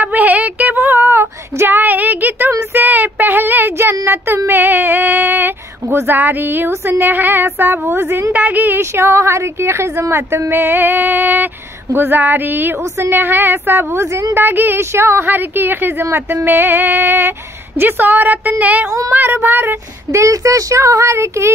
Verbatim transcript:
अब है कि वो जाएगी तुमसे पहले जन्नत में, गुजारी उसने है सब जिंदगी शौहर की खिदमत में, गुजारी उसने है सब जिंदगी शौहर की खिदमत में। जिस औरत ने उम्र भर दिल से शौहर की